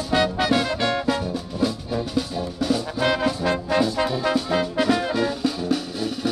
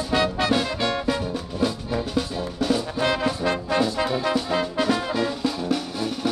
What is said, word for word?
(no speech)